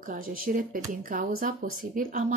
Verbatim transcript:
Shire din cauza posibil a